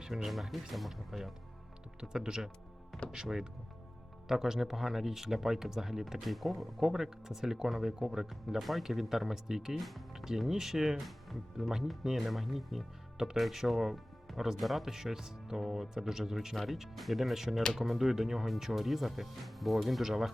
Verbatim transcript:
Якщо він вже нагрівся, можна паяти. Тобто це дуже швидко. Також непогана річ для пайки взагалі такий коврик. Це силіконовий коврик для пайки, він термостійкий. Тут є ніші, магнітні, немагнітні. Тобто якщо розбирати щось, то це дуже зручна річ. Єдине, що не рекомендую до нього нічого різати, бо він дуже легко